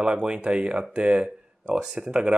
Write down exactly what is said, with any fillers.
ela aguenta aí até ó, setenta graus